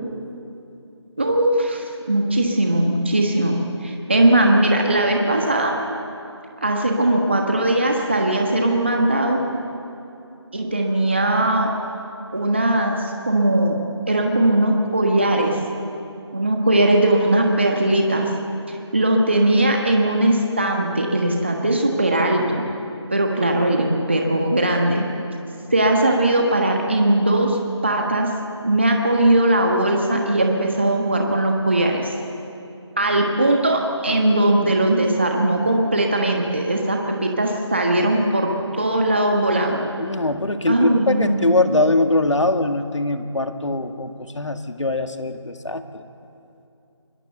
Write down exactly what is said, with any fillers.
Uf, muchísimo, muchísimo. Es más, mira, la vez pasada, hace como cuatro días salí a hacer un mandado y tenía unas como, eran como unos collares, unos collares de unas perlitas. Los tenía en un estante, el estante es súper alto, pero claro, él es un perro grande. Se ha sabido parar en dos patas, me ha cogido la bolsa y ha empezado a jugar con los collares. Al punto en donde los desarmó completamente. Esas pepitas salieron por todos lados volando. No, pero es que el Ah, preocupa que esté guardado en otro lado y no esté en el cuarto o cosas así que vaya a ser desastre.